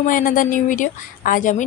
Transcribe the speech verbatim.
my another new video। आज আমি